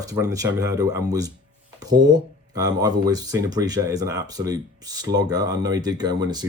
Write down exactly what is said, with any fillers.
after running the champion hurdle and was poor. Um, I've always seen Appreciate as an absolute slogger. I know he did go and win a Super